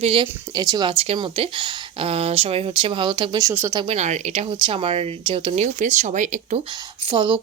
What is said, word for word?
যে এই ছিল আজকের মতে। সবাই হচ্ছে ভালো থাকবেন, সুস্থ থাকবেন। আর এটা হচ্ছে আমার যেহেতু নিউ পেজ, সবাই একটু ফলো